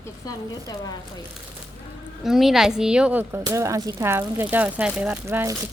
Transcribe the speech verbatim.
ติดสั้นเยอะแต่ว่าข่อยมันมีหลายสีโยกก็เอาสีขาวมันก็เจ้าใส่ไปวัดไว้